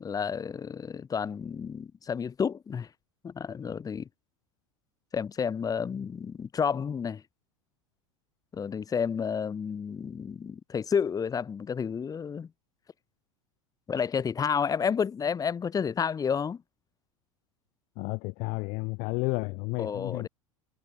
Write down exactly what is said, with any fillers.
là toàn xem YouTube này, à, rồi thì xem xem uh, Trump này, rồi thì xem uh, thời sự, xem cái thứ. Vậy là chơi thể thao, em em có em em có chơi thể thao nhiều không? Ờ, thể thao thì em khá lười, nó mệt. Ồ,